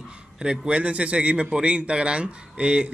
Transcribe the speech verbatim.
Recuérdense seguirme por Instagram. Eh,